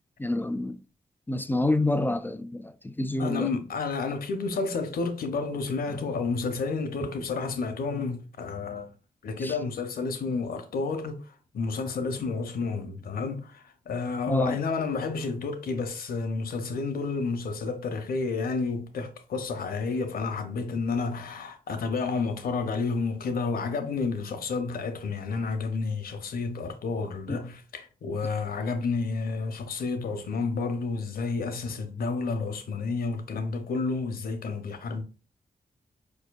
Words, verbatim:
يعني ما ما اسمعوش بره على التلفزيون انا بقى. انا انا في مسلسل تركي برضه سمعته، او مسلسلين تركي بصراحه سمعتهم آه، قبل كده. مسلسل اسمه ارطغرل، ومسلسل اسمه عثمان. تمام. آه، هو اي اه. نعم انا ما بحبش التركي، بس المسلسلين دول مسلسلات تاريخيه يعني، وبتحكي قصه حقيقيه، فانا حبيت ان انا اتابعهم واتفرج عليهم وكده. وعجبني الشخصيات بتاعتهم يعني، انا عجبني شخصيه ارطغرل ده، وعجبني شخصية عثمان برضو، وازاي أسس الدولة العثمانية والكلام ده كله، وازاي كانوا بيحاربوا